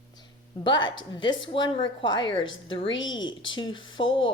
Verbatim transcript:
But this one requires three to four